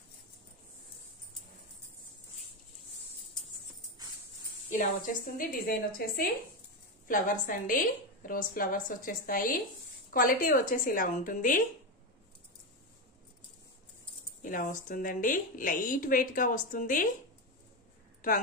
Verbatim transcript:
ఇలా వచ్చేస్తుంది డిజైన్ వచ్చేసి ఫ్లవర్స్ అండి, రోజ్ ఫ్లవర్స్ వచ్చేస్తాయి. క్వాలిటీ వచ్చేసి ఇలా ఉంటుంది, ఇలా వస్తుందండి. లైట్ వెయిట్ గా వస్తుంది.